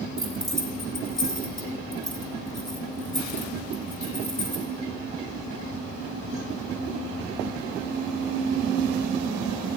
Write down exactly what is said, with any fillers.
(no speech)